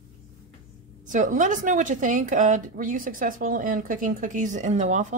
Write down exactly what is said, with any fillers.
So let us know what you think. Uh, were you successful in cooking cookies in the waffle?